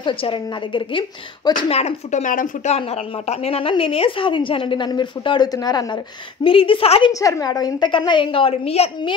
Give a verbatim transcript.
వచ్చారండి నా దగ్గరికి. వచ్చి మేడం ఫోటో మేడం ఫోటో అన్నారనమాట. నేను అన్నాను నేనేం సాధించానండి, నన్ను మీరు ఫోటో అడుగుతున్నారు అన్నారు. మీరు ఇది సాధించారు మేడం, ఇంతకన్నా ఏం కావాలి, మీ